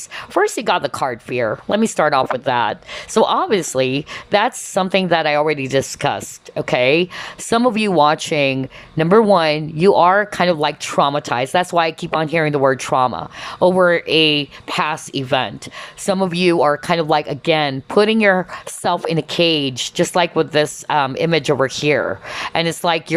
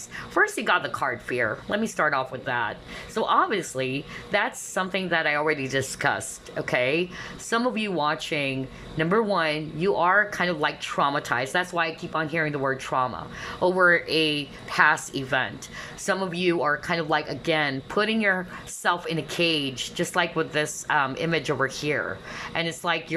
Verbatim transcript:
First, you got the card fear. Let me start off with that. So obviously, that's something that I already discussed, okay? Some of you watching, number one, you are kind of like traumatized. That's why I keep on hearing the word trauma over a past event. Some of you are kind of like, again, putting yourself in a cage, just like with this um, image over here. And it's like you're